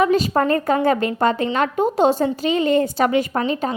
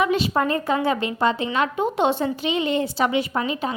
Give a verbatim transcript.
Establish பண்ணியிருக்காங்க அப்படின்னு பார்த்தீங்கன்னா டூ தௌசண்ட் த்ரீலேயே எஸ்டாப்ளிஷ் பண்ணிட்டாங்க.